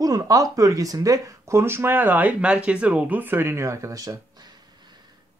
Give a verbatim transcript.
Bunun alt bölgesinde konuşmaya dair merkezler olduğu söyleniyor arkadaşlar.